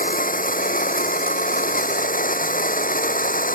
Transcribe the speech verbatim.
(no speech)